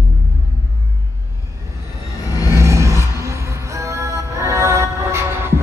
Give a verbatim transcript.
(no speech)